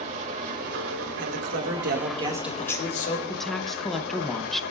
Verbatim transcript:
And the clever devil guessed at the truth, so the tax collector watched